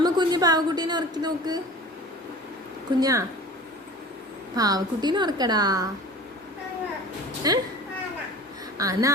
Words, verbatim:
അമ്മ കുഞ്ഞു പാവക്കുട്ടീനെ ഉറക്കി നോക്ക്. കുഞ്ഞാ പാവക്കുട്ടീനെ ഉറക്കടാ. ഏ ആന